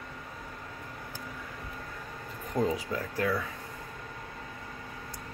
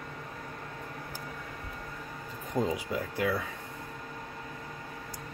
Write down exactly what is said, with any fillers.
The coils back there.